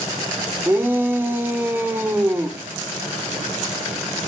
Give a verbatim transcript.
Ooh.